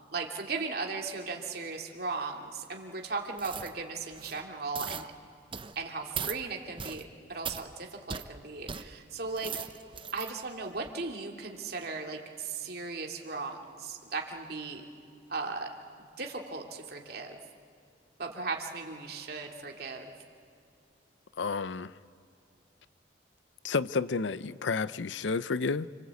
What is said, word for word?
like forgiving others who have done serious wrongs, and we're talking about forgiveness in general, and and how freeing it can be, but also how difficult it can be. So, like, I just want to know, what do you consider like serious wrongs that can be uh, difficult to forgive, but perhaps maybe we should forgive? Um, some something that you perhaps you should forgive.